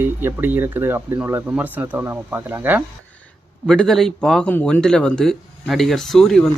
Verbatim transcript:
எப்படி இருக்குது அப்படின்னு உள்ள விமர்சனத்தை வந்து நம்ம பார்க்கலாங்க. விடுதலை பாகம் ஒன்றில் வந்து நடிகர் சூரி வந்து